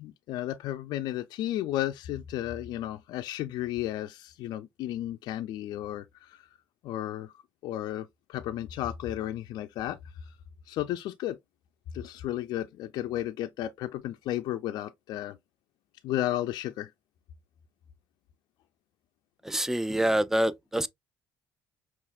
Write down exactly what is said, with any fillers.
Uh, the peppermint in the tea wasn't, uh, you know, as sugary as you know eating candy or or or peppermint chocolate or anything like that. So this was good. This is really good. A good way to get that peppermint flavor without uh, without all the sugar. I see. Yeah, that that's